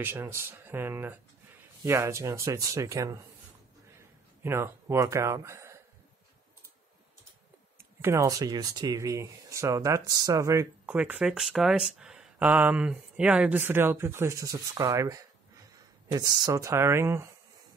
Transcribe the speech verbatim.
and yeah, as you can see, so you can, you know, work out. You can also use T V. So that's a very quick fix, guys. Um, yeah, if this video helped you, please do subscribe. It's so tiring